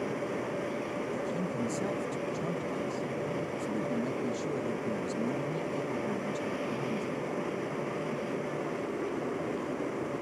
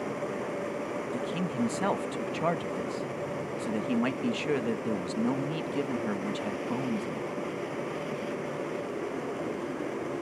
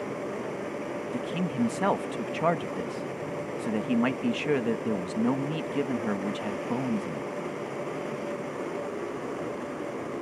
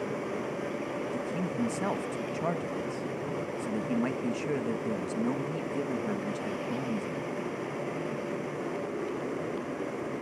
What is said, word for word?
The king himself took charge of this, so that he might be sure that there was no meat given her which had bones in it.